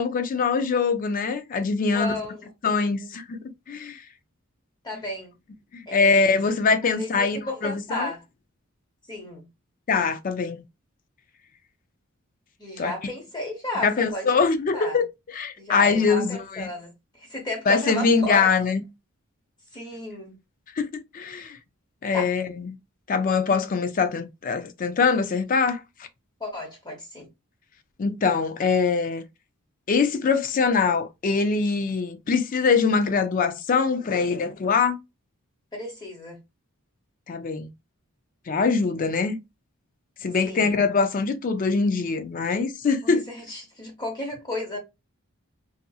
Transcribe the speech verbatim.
Vamos continuar o jogo, né? Adivinhando as Vamos, profissões. tá bem. É, É, você vai pensar Peraí aí que eu na vou profissão? pensar. Sim, Tá, tá bem. Tô já aqui. pensei já, Já você pode pensou? perguntar. Já, Ai, já tava Jesus. pensando. Esse tempo que Vai eu se tava vingar, fora. né? Sim, tá, É, tá bom, eu posso começar tent- eh, tentando acertar? pode, pode sim. Então, é, esse profissional, ele precisa de uma graduação para ele atuar? Precisa. Tá bem. Já ajuda, né? Se bem que tem a Sim, graduação de tudo hoje em dia, mas pois é, de, de qualquer coisa.